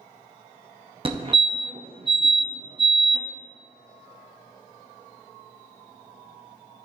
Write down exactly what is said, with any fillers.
(no speech)